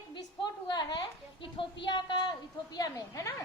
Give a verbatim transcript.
विस्फोट हुआ है इथोपिया का इथोपिया में, है ना।